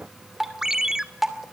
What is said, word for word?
(no speech)